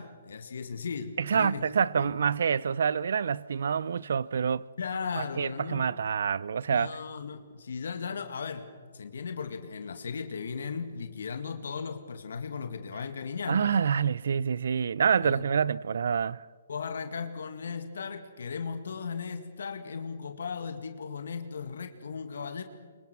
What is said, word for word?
así de sencillo. Exacto, exacto, más eso, o sea, lo hubieran lastimado mucho, pero ¿para Claro, qué, para qué no, matarlo? O sea, no, no. Si ya, ya no, a ver, se entiende porque en la serie te vienen liquidando todos los personajes con los que te vas encariñando. ah, dale, sí, sí, sí, nada, desde la Entonces, primera temporada. vos arrancás con Ned Stark, queremos todos a Ned Stark, es un copado, el tipo es honesto, es recto, es un caballero.